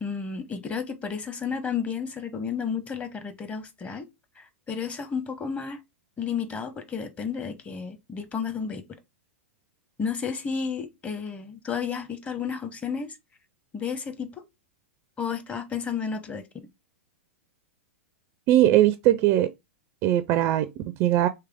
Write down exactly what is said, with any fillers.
Mm, y creo que por esa zona también se recomienda mucho la carretera austral, pero eso es un poco más limitado porque depende de que dispongas de un vehículo. No sé si eh, tú habías visto algunas opciones de ese tipo o estabas pensando en otro destino. Sí, he visto que eh, para llegar